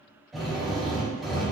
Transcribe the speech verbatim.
(no speech)